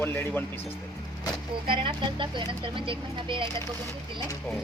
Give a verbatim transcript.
Already one piece असते हो, कारण आताच दाखवूया नंतर म्हणजे एक महिना बेरायटात बघून घेतील.